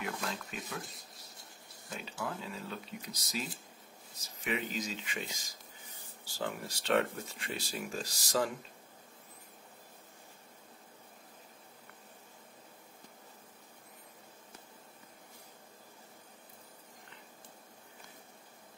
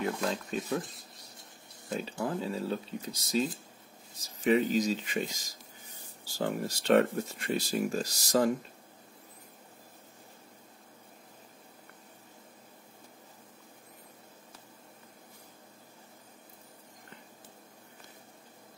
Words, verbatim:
your blank paper right on, and then look, you can see it's very easy to trace. So I'm going to start with tracing the sun.